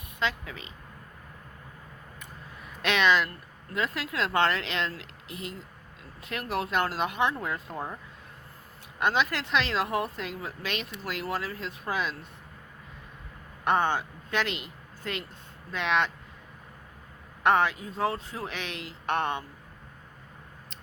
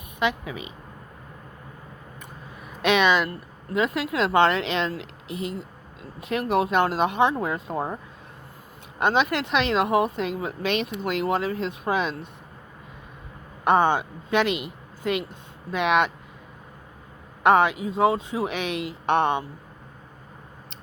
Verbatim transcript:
vasectomy. And they're thinking about it, and he, Tim goes down to the hardware store. I'm not going to tell you the whole thing, but basically one of his friends, uh, Benny, thinks that uh, you go to a um,